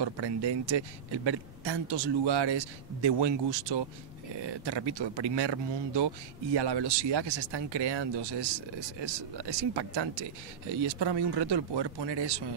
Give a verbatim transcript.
sorprendente el ver tantos lugares de buen gusto, eh, te repito, de primer mundo, y a la velocidad que se están creando. Es, es, es, es impactante, y es para mí un reto el poder poner eso en